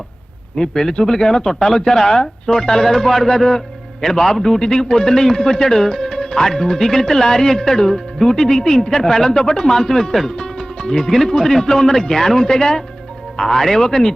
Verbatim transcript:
నీ పెళ్లి చూపులకి ఏమైనా చుట్టాలు వచ్చారా? చుట్టాలు కాదు పాడు కాదు. ఇక్కడ బాబు డ్యూటీ దిగి పొద్దున్నే ఇంటికి వచ్చాడు. ఆ డ్యూటీకి వెళ్తే లారీ ఎక్కుతాడు, డ్యూటీ దిగితే ఇంటికాడ పెళ్ళంతో పాటు మాంసం ఎక్కుతాడు. ఎదిగిన కూతురు ఇంట్లో ఉందన్న జ్ఞానం ఉంటేగా. ఆడే ఒక